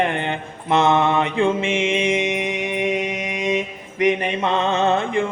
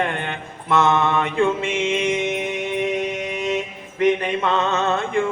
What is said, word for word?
மாயுமே வினை மாயும்